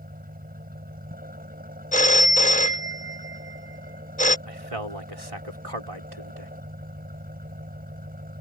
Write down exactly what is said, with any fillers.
I fell like a sack of carbide to the deck.